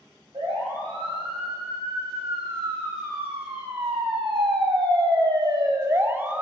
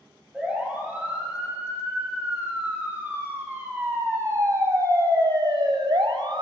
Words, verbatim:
(no speech)